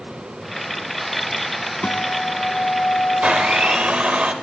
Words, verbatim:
(no speech)